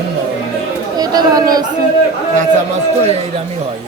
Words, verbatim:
এটা ভালো আছে কাঁচা মাছ তো এইরকমই হয়